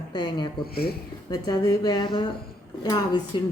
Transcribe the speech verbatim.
തേങ്ങ കൊത്ത് വെച്ചാൽ അത് വേറെ ആവശ്യം